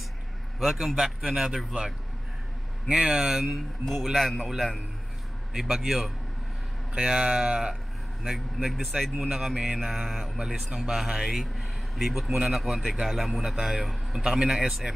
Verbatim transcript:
Welcome back to another vlog. Ngayon, umuulan, maulan. May bagyo. Kaya nag nag-decide muna kami na umalis ng bahay. Libot muna ng konti, gala muna tayo. Punta kami ng S M.